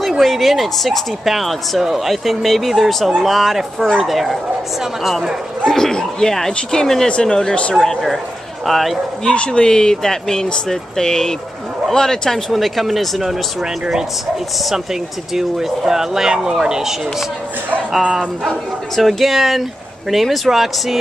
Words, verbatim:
Only weighed in at sixty pounds, so I think maybe there's a lot of fur there. So much um, fur. Yeah, and she came in as an odor surrender. Uh, usually that means that they, a lot of times when they come in as an owner surrender, it's it's something to do with uh, landlord issues. Um, so again, her name is Roxy.